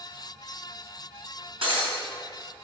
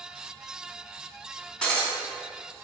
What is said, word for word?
(no speech)